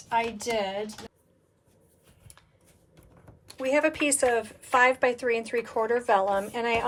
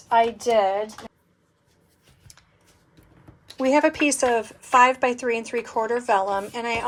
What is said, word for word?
I did. We have a piece of five by three and three quarter vellum, and I